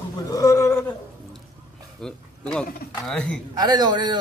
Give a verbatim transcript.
Đúng không? Đấy. À đây rồi, đây rồi.